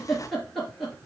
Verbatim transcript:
(no speech)